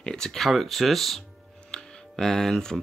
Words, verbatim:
It's characters, and from